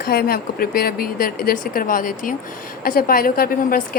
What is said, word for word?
है, मैं आपको प्रिपेयर अभी इधर इधर से करवा देती हूँ। अच्छा, पाइलोकार्पी मेंबर्स